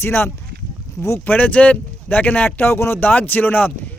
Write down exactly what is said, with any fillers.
না, বুক ফেটেছে, দেখেন একটাও কোনো দাগ ছিল না।